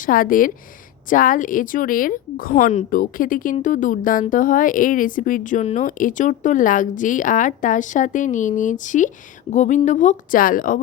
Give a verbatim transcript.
স্বাদের চাল এঁচোড়ের ঘন্ট। খেতে কিন্তু দুর্দান্ত হয়। এই রেসিপির জন্য এঁচোড় তো লাগছেই, আর তার সাথে নিয়ে নিয়েছি গোবিন্দভোগ চাল।